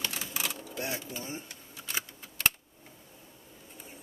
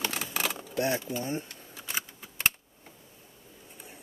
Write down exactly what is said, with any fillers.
back one.